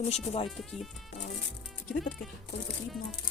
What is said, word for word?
Тому що бувають такі, такі випадки, коли потрібно